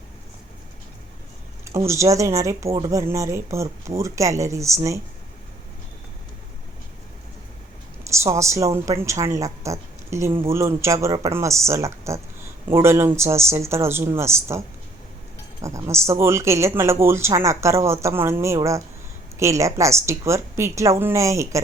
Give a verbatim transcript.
ऊर्जा देणारे, पोट भरणारे, भरपूर कॅलरीजने, सॉस लावून पण छान लागतात. लिंबू लोणच्याबरोबर पण मस्त लागतात. गोड लोणचं असेल तर अजून मस्त. बघा मस्त गोल केलेत. मला गोल छान आकार हवा होता म्हणून मी एवढा केला आहे. प्लास्टिकवर पीठ लावून नाही हे करायचं.